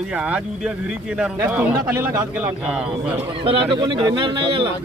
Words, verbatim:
आज उद्या घरीच येणार होता, तोंडात आलेला घास केला. तर आता कोणी घेणार नाही याला.